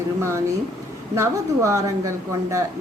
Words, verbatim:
பெருமானே, நவதுவாரங்கள் கொண்ட